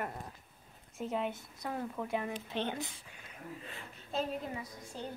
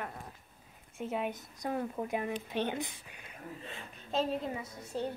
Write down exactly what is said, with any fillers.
Uh, see guys, someone pulled down his pants. And you can also see